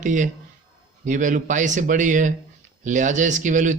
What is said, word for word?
है, ये value pi से बड़ी है, लिहाजा इसकी वैल्यू